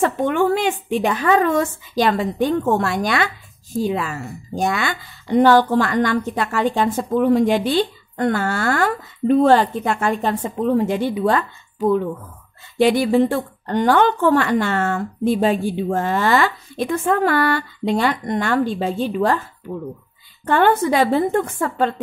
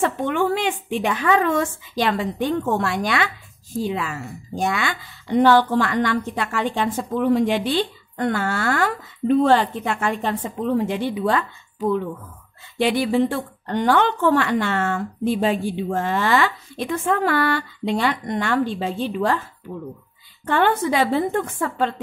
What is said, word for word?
sepuluh, Miss. Tidak harus. Yang penting komanya hilang ya. nol koma enam kita kalikan sepuluh menjadi enam. dua kita kalikan sepuluh menjadi dua puluh. Jadi bentuk nol koma enam dibagi dua itu sama dengan enam dibagi dua puluh. Kalau sudah bentuk seperti